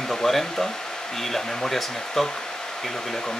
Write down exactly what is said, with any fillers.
ciento cuarenta y las memorias en stock, que es lo que le conviene.